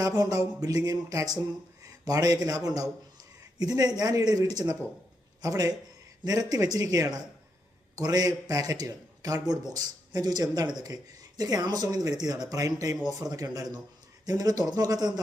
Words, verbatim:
ലാഭം ഉണ്ടാവും, ബിൽഡിങ്ങും ടാക്സും വാടകയ്ക്ക് ലാഭം ഉണ്ടാവും. ഇതിനെ ഞാൻ ഈയിടെ വീട്ടിൽ ചെന്നപ്പോൾ അവിടെ നിരത്തി വെച്ചിരിക്കുകയാണ് കുറേ പാക്കറ്റുകൾ, കാർഡ്ബോർഡ് ബോക്സ്. ഞാൻ ചോദിച്ചു എന്താണ് ഇതൊക്കെ? ഇതൊക്കെ ആമസോണിൽ നിന്ന് വരുത്തിയതാണ്, പ്രൈം ടൈം ഓഫർ എന്നൊക്കെ ഉണ്ടായിരുന്നു. ഞാൻ നിങ്ങൾ തുറന്നു നോക്കാത്തത് എന്താ?